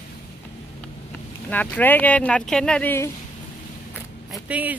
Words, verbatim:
Not Reagan, not Kennedy. I think it's